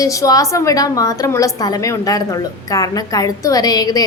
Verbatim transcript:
ശ്വാസം വിടാൻ മാത്രമുള്ള സ്ഥലമേ ഉണ്ടായിരുന്നുള്ളൂ. കാരണം കഴുത്ത് വരെ ഏകദേശം